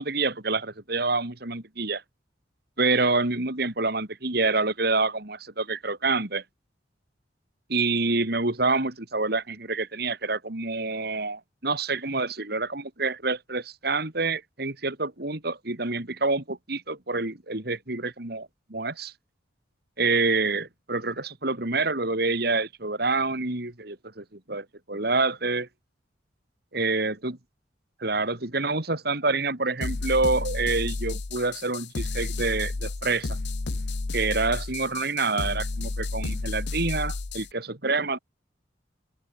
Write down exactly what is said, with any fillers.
mantequilla porque la receta llevaba mucha mantequilla, pero al mismo tiempo la mantequilla era lo que le daba como ese toque crocante. Y me gustaba mucho el sabor de jengibre que tenía, que era como, no sé cómo decirlo, era como que refrescante en cierto punto y también picaba un poquito por el, el jengibre como, como es. Eh, pero creo que eso fue lo primero. Luego de ella he hecho brownies, galletas de chispa de chocolate. Eh, tú, claro, tú que no usas tanta harina, por ejemplo, eh, yo pude hacer un cheesecake de, de fresa, que era sin horno ni nada, era como que con gelatina, el queso crema,